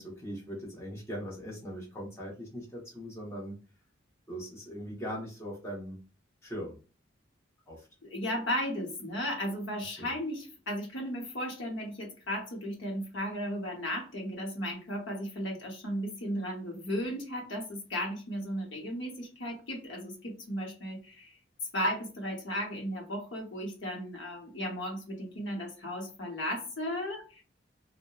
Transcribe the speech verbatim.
okay, ich würde jetzt eigentlich gern was essen, aber ich komme zeitlich nicht dazu, sondern so, es ist irgendwie gar nicht so auf deinem Schirm oft. Ja, beides, ne? Also wahrscheinlich, also ich könnte mir vorstellen, wenn ich jetzt gerade so durch deine Frage darüber nachdenke, dass mein Körper sich vielleicht auch schon ein bisschen dran gewöhnt hat, dass es gar nicht mehr so eine Regelmäßigkeit gibt. Also es gibt zum Beispiel zwei bis drei Tage in der Woche, wo ich dann äh, ja morgens mit den Kindern das Haus verlasse,